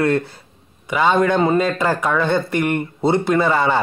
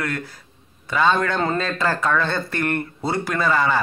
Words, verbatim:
திராவிட முன்னேற்ற கழகத்தில் உறுப்பினரானார்.